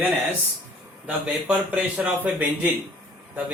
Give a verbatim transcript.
Whereas the vapor pressure of a benzene